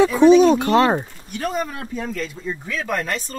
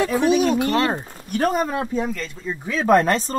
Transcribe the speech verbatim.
a cool little car. You don't have an R P M gauge, but you're greeted by a nice little